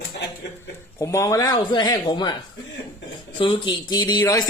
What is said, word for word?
ผมมองมาแล้วเสื้อแห้งผมอ่ะซูซูกิ จี ดี หนึ่งร้อย